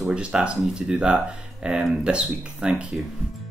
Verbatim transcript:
So we're just asking you to do that um, this week. Thank you.